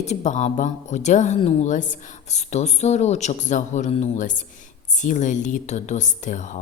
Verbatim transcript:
Баба одягнулась, в сто сорочок загорнулась, ціле літо достигала.